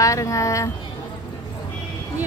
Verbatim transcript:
பாருங்க.